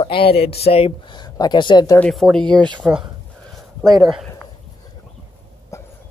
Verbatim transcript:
added, say, like I said, thirty, forty years for later.